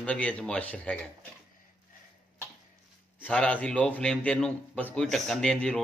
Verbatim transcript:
ਦਾ ਵੀ ਇਹ 'ਚ ਮੋਇਸਚਰ ਹੈਗਾ ਸਾਰਾ। ਅਸੀਂ ਲੋ ਫਲੇਮ 'ਤੇ ਇਹਨੂੰ ਬਸ ਕੋਈ ਢੱਕਣ ਦੇਣ ਦੀ